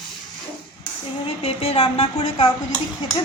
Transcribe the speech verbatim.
এভাবে পেঁপে রান্না করে কাউকে যদি খেতে